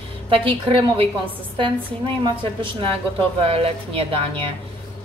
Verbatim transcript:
takiej kremowej konsystencji. No i macie pyszne, gotowe letnie danie